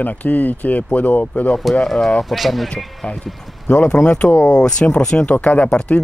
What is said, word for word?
aquí y que puedo, puedo apoyar, aportar mucho al equipo. Yo le prometo cien por ciento cada partido.